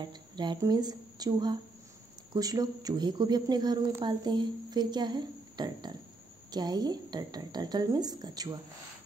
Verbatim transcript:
Rat means चूहा, कुछ लोग चूहे को भी अपने घरों में पालते हैं। फिर क्या है, टर्टल, क्या है ये, टर्टल, टर्टल मीन्स कछुआ।